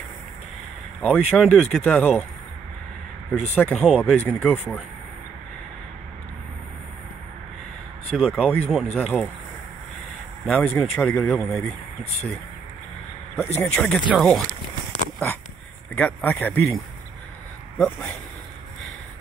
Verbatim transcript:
All he's trying to do is get that hole. There's a second hole I bet he's going to go for. See, look, all he's wanting is that hole. Now he's going to try to go to the other one, maybe. Let's see. But he's going to try to get the other hole. Ah, I got, I can't beat him. Well,